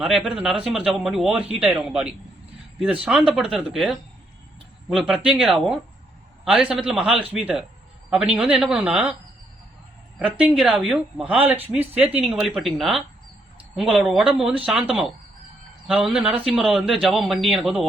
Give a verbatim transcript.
நிறைய பேர் இந்த நரசிம்மர் ஜபம் பண்ணி ஓவர் ஹீட் ஆயிரும் உங்க பாடி. இதை சாந்தப்படுத்துறதுக்கு உங்களுக்கு பிரத்யங்கிராவும் அதே சமயத்தில் மகாலட்சுமி தேவை. அப்போ நீங்கள் வந்து என்ன பண்ணணும்னா பிரத்யங்கிராவையும் மகாலட்சுமி சேர்த்து நீங்கள் வழிபட்டீங்கன்னா உங்களோட உடம்பு வந்து சாந்தமாகும். அது வந்து நரசிம்மரை வந்து ஜபம் பண்ணி எனக்கு வந்து